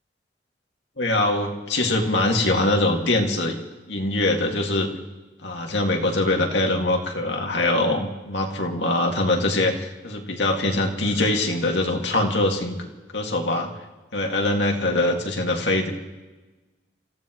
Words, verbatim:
对啊，我其实蛮喜欢那种电子音乐的，就是啊、像美国这边的 Alan Walker 啊，还有 Mark Rom 啊，他们这些就是比较偏向 D J 型的这种创作型歌歌手吧。因为 Alan Walker 的之前的 Fade